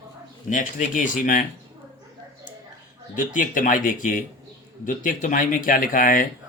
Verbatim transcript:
next देखिए इसी में द्वितीयक तिमाही देखिए, द्वितीयक तिमाही में क्या लिखा है,